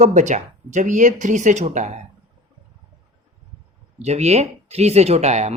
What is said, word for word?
कब बचा? जब ये थ्री से छोटा है, जब ये थ्री से छोटा है।